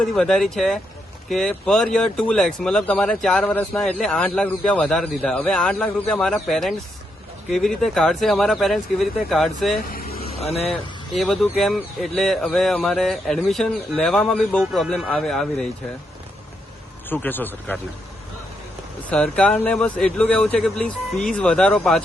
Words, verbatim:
બધી વધારી છે કે પર યર ટુ લેક્સ મતલબ તમારે ચાર વર્ષના એટલે આઠ લાખ રૂપિયા વધારે દીધા. હવે આઠ લાખ રૂપિયા મારા પેરેન્ટ્સ કેવી રીતે કાઢશે, અમારા પેરેન્ટ્સ કેવી રીતે કાઢશે અને એ બધું કેમ, એટલે હવે અમારે એડમિશન લેવામાં બી બહુ પ્રોબ્લેમ આવે આવી રહી છે. શું કહેશો સરકારને? સરકારને બસ એટલું કહેવું છે કે પ્લીઝ ફીસ વધારો પાછો